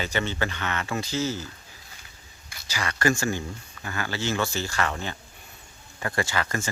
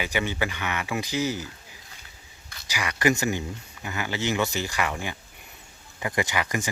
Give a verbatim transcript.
จะมีปัญหาตรงที่ฉากขึ้นสนิมนะฮะและยิ่งรถสีขาวเนี่ยถ้าเกิดฉากขึ้น